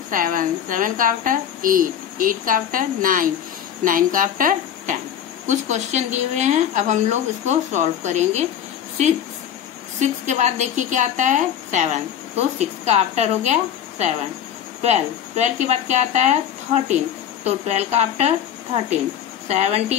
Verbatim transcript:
Seven, seven का after eight, eight का after nine, nine का आफ्टर टेन। कुछ क्वेश्चन दिए हुए हैं, अब हम लोग इसको सॉल्व करेंगे। सिक्स, सिक्स के बाद देखिए क्या आता है सेवन, तो सिक्स का आफ्टर हो गया सेवन। ट्वेल्व, ट्वेल्व के बाद क्या आता है थर्टीन, तो ट्वेल्व का आफ्टर थर्टीन। सेवनटीन